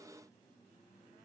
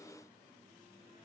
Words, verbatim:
(no speech)